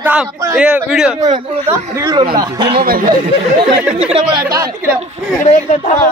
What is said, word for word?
ये वीडियो